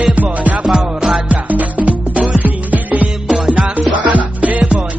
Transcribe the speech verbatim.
bona ba o rata.